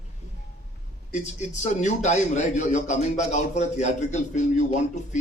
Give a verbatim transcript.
It's it's a new time, right? You're, you're coming back out for a theatrical film. You want to feel